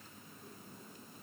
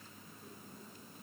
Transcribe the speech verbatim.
(no speech)